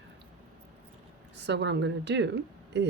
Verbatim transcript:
So what I'm going to do is